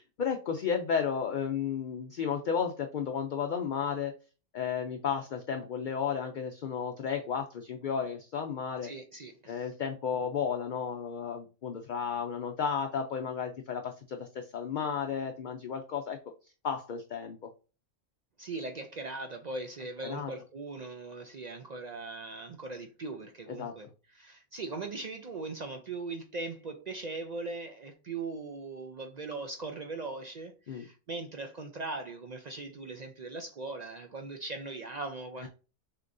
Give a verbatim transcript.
Però è così, è vero, uhm, sì, molte volte appunto quando vado a mare, ehm, mi passa il tempo, quelle ore, anche se sono tre, quattro, cinque ore che sto a mare, Sì, sì. ehm, il tempo vola, no, appunto tra una nuotata, poi magari ti fai la passeggiata stessa al mare, ti mangi qualcosa, ecco, passa il tempo. Sì, la chiacchierata, poi se vai con Chiacchierata. qualcuno, sì, ancora ancora di più, perché Esatto. comunque sì, come dicevi tu, insomma, più il tempo è piacevole e più va velo scorre veloce, Mh. mentre al contrario, come facevi tu l'esempio della scuola, quando ci annoiamo, quan